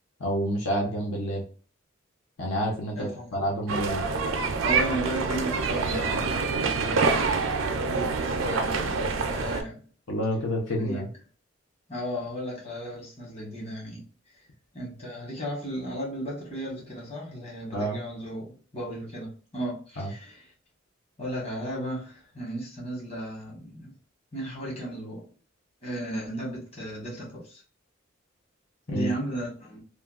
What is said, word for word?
او مش قاعد جنب اللاب، يعني عارف ان انت بتحب العاب اونلاين. ايوه انا بقى بقول لك كده يعني، بفهم في الالعاب الاونلاين وكده. والله لو كده تفيدني يعني. عندك، اه اقول لك على لعبه لسه نازله جديده يعني. انت ليك عارف الالعاب الباتل رويالز كده صح، اللي هي باتل اه. جراوندز وبابجي وكده اه. اه. اقول لك على لعبه يعني لسه نازله من حوالي كام اسبوع. آه لعبه آه، دلتا فورس. دي امم. عامله